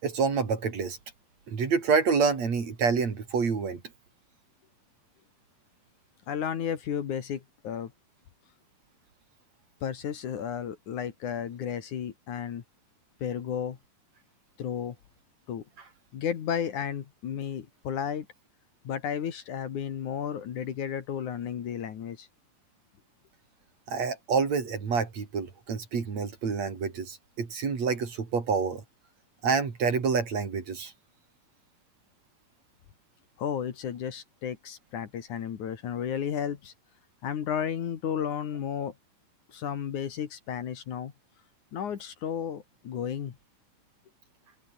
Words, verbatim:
It's on my bucket list. Did you try to learn any Italian before you went? I learned a few basic uh, purses uh, like uh, Gracie and Pergo through to get by and me polite, but I wished I had been more dedicated to learning the language. I always admire people who can speak multiple languages. It seems like a superpower. I am terrible at languages. Oh, it's a just takes practice and impression really helps. I'm trying to learn more some basic Spanish now. Now it's slow going.